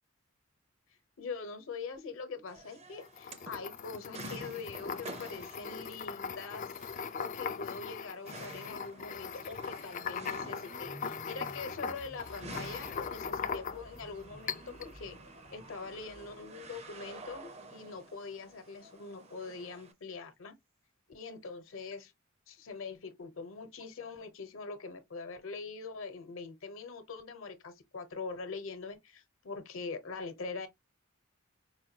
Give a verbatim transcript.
Yo no soy así, lo que pasa es que hay cosas que veo que me parecen lindas o que puedo llegar a usar en algún momento o que tal vez necesite. Mira que eso lo de la pantalla lo necesité fue en algún momento porque estaba leyendo un documento y no podía hacerle zoom, no podía ampliarla y entonces se me dificultó muchísimo, muchísimo lo que me pude haber leído en veinte minutos, demoré casi cuatro horas leyéndome porque la letra era